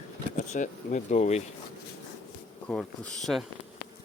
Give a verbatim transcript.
А це медовий корпус. Ще